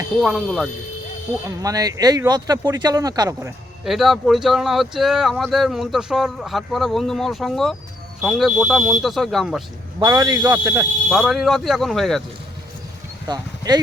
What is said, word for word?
খুব আনন্দ লাগছে। মানে এই রথটা পরিচালনা কারো করে? এটা পরিচালনা হচ্ছে আমাদের মন্তেশ্বর হাটপাড়া বন্ধুমহল সংঘ সঙ্গে গোটা মন্তেশ্বর গ্রামবাসী। বারোয়ারি রথ, এটা বারোয়ারি রথই এখন হয়ে গেছে। তা এই